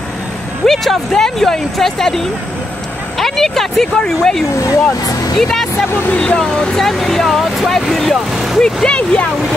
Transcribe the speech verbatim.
which of them you are interested in. Any category where you want, either seven million, ten million, twelve million. We dey here. We